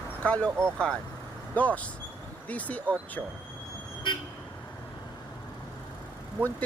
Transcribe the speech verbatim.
Caloocan. Dos, dieciocho. Munti